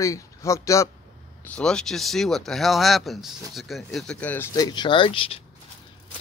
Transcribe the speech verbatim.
hooked up, so let's just see what the hell happens. Is it gonna, is it gonna stay charged?